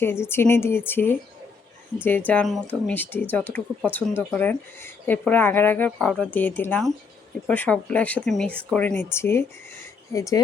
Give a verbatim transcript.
এই যে চিনি দিয়েছি, যে যার মতো মিষ্টি যতটুকু পছন্দ করেন। এরপরে আগার আগার পাউডার দিয়ে দিলাম। এরপর সবগুলো একসাথে মিক্স করে নিচ্ছি। এই যে